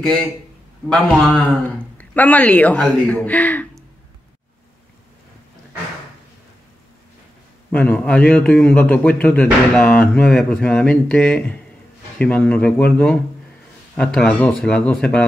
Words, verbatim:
que vamos a... Vamos al lío. Al lío. Bueno, ayer lo tuvimos un rato puesto, desde las nueve aproximadamente, si mal no recuerdo, hasta las doce, las doce para